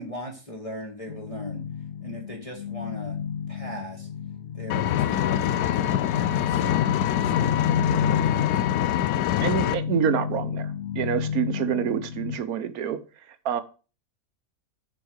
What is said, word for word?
wants to learn, they will learn. And if they just want to pass, they're and, and you're not wrong there. You know, students are going to do what students are going to do. Uh,